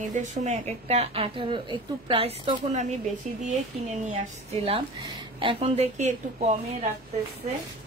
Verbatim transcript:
ঈদের সময় এক একটা আঠারো একটু প্রাইস তখন আমি বেশি দিয়ে কিনে নিয়ে আসছিলাম, এখন দেখি একটু কমে রাখতেছে।